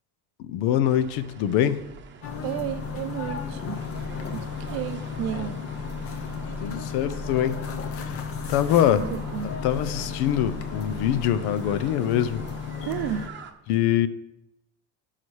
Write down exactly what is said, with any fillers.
Boa noite, tudo bem? Oi, boa noite. Ok, e aí? Tudo certo também. Tava, Tudo bem. tava assistindo um vídeo agorinha mesmo Hum, que